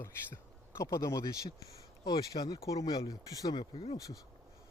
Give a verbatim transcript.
İşte kapatamadığı için ağaç kendini korumaya alıyor. Püsleme yapıyor, görüyor musunuz?